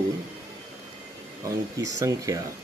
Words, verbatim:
अंक की संख्या